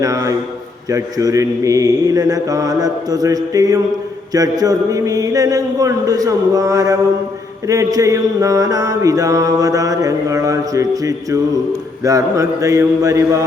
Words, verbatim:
ചക്ഷുരുന്മീലന കാലത്വ സൃഷ്ടിയും ചക്ഷുർനിമീലനം കൊണ്ടു സംഹാരവും രക്ഷയും നാനാവിധാവതാരങ്ങളാൽ ശിക്ഷിച്ചു ധർമ്മത്തെയും പരിപാ